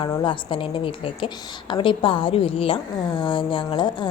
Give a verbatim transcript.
കാണുള്ളൂ ഹസ്ബൻഡിൻ്റെ വീട്ടിലേക്ക്. അവിടെ ഇപ്പോൾ ആരും ഇല്ല. ഞങ്ങൾ